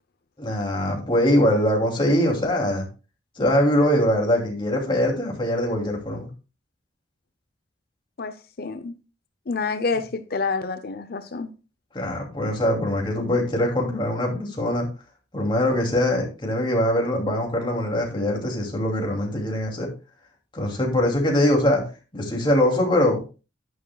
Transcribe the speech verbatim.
Ah, pues igual la conseguí, o sea, se va a ver lógico, la verdad, que quiere fallar, te va a fallar de cualquier forma. Pues sí, nada que decirte, la verdad, tienes razón. Ah, pues, o sea, por más que tú pues, quieras controlar a una persona, por más de lo que sea, creo que van a ver, van a buscar la manera de fallarte si eso es lo que realmente quieren hacer. Entonces, por eso es que te digo, o sea, yo soy celoso, pero